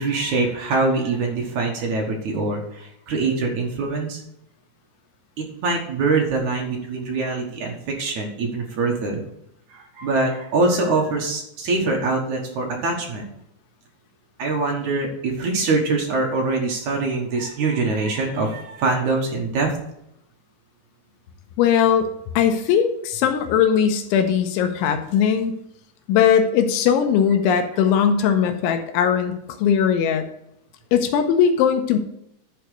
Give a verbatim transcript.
reshape how we even define celebrity or creator influence. It might blur the line between reality and fiction even further, but also offers safer outlets for attachment. I wonder if researchers are already studying this new generation of fandoms in depth. Well, I think some early studies are happening, but it's so new that the long term effect aren't clear yet. It's probably going to